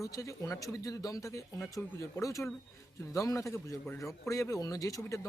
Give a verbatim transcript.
হচ্ছে যে ওনার ছবির যদি দম থাকে ওনার ছবি পুজোর পরেও চলবে, যদি দম না থাকে পুজোর পরে ড্রপ করে যাবে, অন্য যে ছবিটার